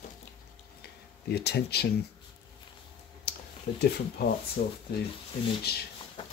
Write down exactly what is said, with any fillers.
the attention that different parts of the image